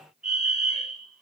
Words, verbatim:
(no speech)